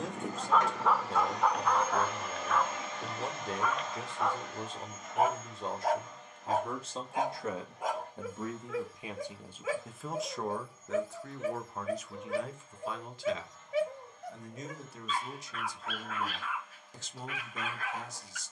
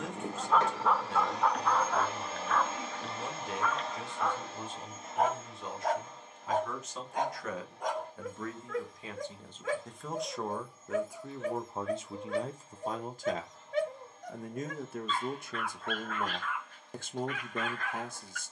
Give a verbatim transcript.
One day, just as it was on the point of exhaustion, I heard something tread, and breathing or panting as it was. They felt sure that the three war parties would unite for the final attack, and they knew that there was little chance of holding them off. Next moment, he bounded past his